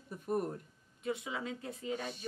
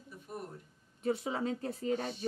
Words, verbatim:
the food. Yo solamente así era yo.